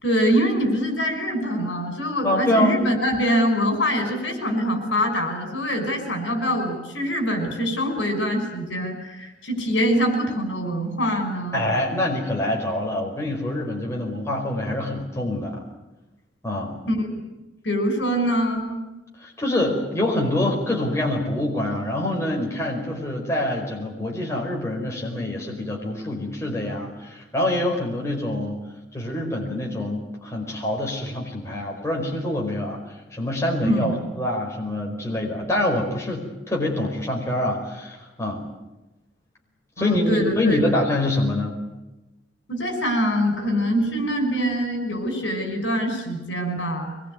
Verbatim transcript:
对，因为你不是在日本嘛，所以我啊，而且日对啊，本那边文化也是非常非常发达的，所以我也在想，要不要我去日本去生活一段时间，去体验一下不同的文化呢？哎，那你可来着了。我跟你说，日本这边的文化氛围还是很重的啊。嗯，比如说呢？就是有很多各种各样的博物馆啊，然后呢，你看就是在整个国际上，日本人的审美也是比较独树一帜的呀，然后也有很多那种就是日本的那种很潮的时尚品牌啊，不知道你听说过没有啊？什么山本耀嗯。司啊，什么之类的。当然我不是特别懂时尚片儿啊，啊，所以你嗯，对的，你所以你对的。的打算是什么呢？我在想，可能去那边游学一段时间吧。